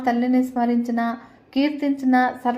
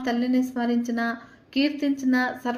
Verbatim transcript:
తల్లిని స్మరించిన, కీర్తించిన,